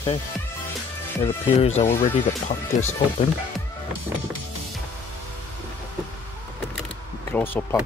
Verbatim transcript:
Okay, it appears that we're ready to pop this open. You could also pop